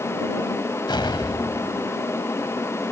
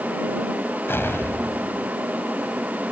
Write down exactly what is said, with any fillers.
(no speech)